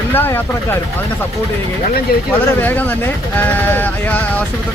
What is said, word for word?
എല്ലാ യാത്രക്കാരും അതിനെ സപ്പോർട്ട് ചെയ്യുകയും വളരെ വേഗം തന്നെ ആശുപത്രി